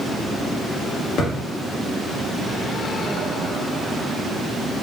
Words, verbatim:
(no speech)